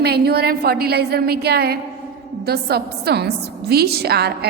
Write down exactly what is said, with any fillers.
manure and fertiliser में क्या है, द सब्सटेंस विच आर